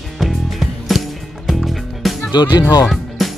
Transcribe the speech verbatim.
Jorginho